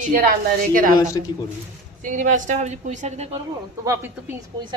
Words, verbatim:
রান্না রেখে রান্না কি করবি চিংড়ি মাছটা ভাবছি পুঁই শাক দিয়ে করবো তো বাপির তো পুঁই শাক